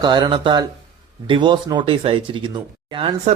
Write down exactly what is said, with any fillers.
കാരണത്താൽ divorce notice അയച്ചിരിക്കുന്നു. Cancer